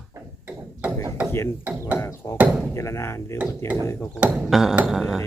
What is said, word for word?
เขียนว่าขอพิจารณาหรือว่าเตียงเลยเขาก็อ่า